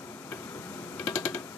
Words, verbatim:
(no speech)